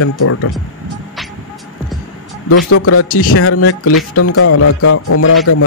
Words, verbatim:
Portal. दोस्तों कराची शहर में क्लिफ्टन का इलाका, उमरा का